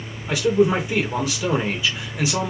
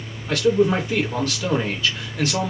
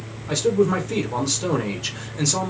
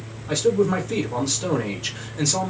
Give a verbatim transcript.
I stood with my feet upon the Stone Age, and saw